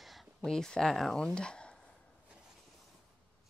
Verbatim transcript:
we found